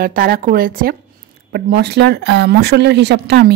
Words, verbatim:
তারা করেছে, বাট মশলার মশলার হিসাবটা আমি